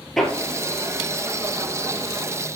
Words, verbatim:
(no speech)